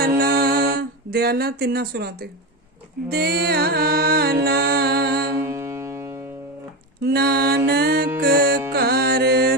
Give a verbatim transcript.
ਦਿਆਨਾ ਤਿੰਨਾਂ ਸੁਰਾਂ ਤੇ ਦਿਆਨਾ ਨਾਨਕ ਕਰ